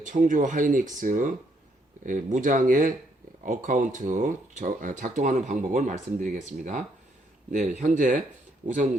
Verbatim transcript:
청주 하이닉스 무장의 어카운트 작동하는 방법을 말씀드리겠습니다. 네, 현재 우선